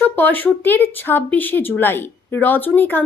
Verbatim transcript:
পঁয়ষট্টির ছাব্বিশে জুলাই রজনীকান্ত